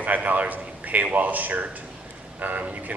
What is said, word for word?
five dollars the paywall shirt. Um, you can